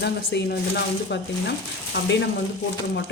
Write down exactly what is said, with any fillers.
தாங்க செய்யணும். இதெல்லாம் வந்து பார்த்திங்கன்னா அப்படியே நம்ம வந்து போட்டுற மாட்டோம்.